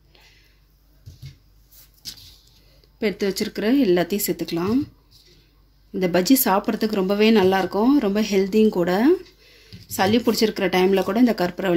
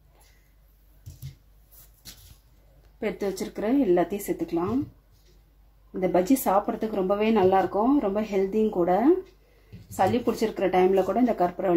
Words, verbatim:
இப்போ எடுத்து வச்சுருக்கிற எல்லாத்தையும் சேர்த்துக்கலாம். இந்த பஜ்ஜி சாப்பிட்றதுக்கு ரொம்பவே நல்லாயிருக்கும், ரொம்ப ஹெல்த்தியும் கூட. சளி பிடிச்சிருக்கிற டைமில் கூட இந்த கற்பூரவள்ளி